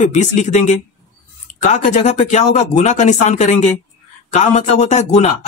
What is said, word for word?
पे बीस लिख देंगे। का का जगह पे क्या होगा, गुना का निशान करेंगे। का मतलब होता है गुना।